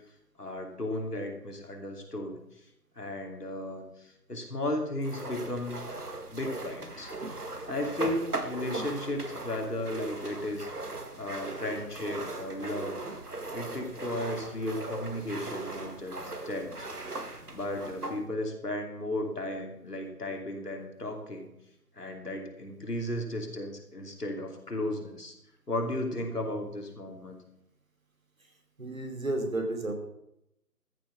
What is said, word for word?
uh, don't get misunderstood, and uh, small things become big fights. I think relationships, whether like it is uh, friendship or love, it requires real communication, not just text. But uh, people spend more time like typing than talking, and that increases distance instead of closeness. What do you think about this, Mohammed? Yes, yes, that is